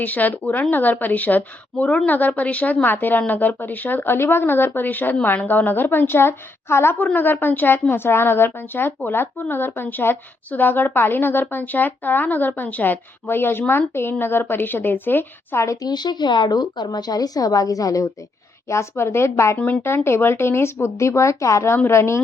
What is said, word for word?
परिषद, उरण नगर परिषद, मुरुड नगर परिषद, माथेरान नगर परिषद, अलिबाग नगर परिषद, माणगाव नगर पंचायत, खालापूर नगर पंचायत, म्हसळा नगर पंचायत, पोलादपूर नगर पंचायत, सुधागड पाली नगर पंचायत, तळा नगर पंचायत व यजमान पेण नगर परिषदेचे साडेतीनशे खेळाडू कर्मचारी सहभागी झाले होते। या स्पर्धेत बॅडमिंटन, टेबल टेनिस, बुद्धिबळ, कॅरम, रनिंग,